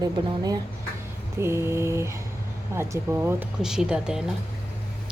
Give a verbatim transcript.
ਬਣਾਉਣੇ ਆ ਤੇ ਅੱਜ ਬਹੁਤ ਖੁਸ਼ੀ ਦਾ ਦਿਨ ਆ।